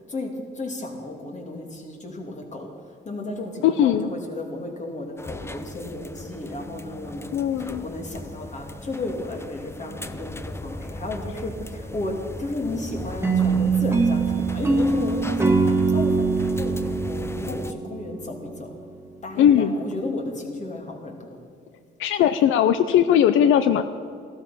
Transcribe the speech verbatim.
最最想的国内东西其实就是我的狗。那么在这种情况下，我就会觉得我会跟我的狗有一些联系，然后呢，嗯，我能想到它，这对我来说也是非常好用的方式。还有就是我就是你喜欢全跟自然相处嘛，因为就是我造反，我去公园走一走，待一待，我觉得我的情绪会好很多。是的，是的，我是听说有这个叫什么